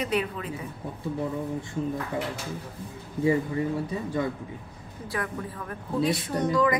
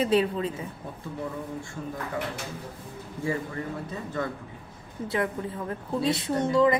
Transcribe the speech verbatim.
দেড় ভরিতে। কত বড় এবং সুন্দর কালার, দেড় ভরির মধ্যে জয়পুরি। জয়পুরি হবে, খুবই সুন্দর